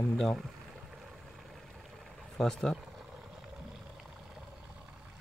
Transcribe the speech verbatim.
come down faster.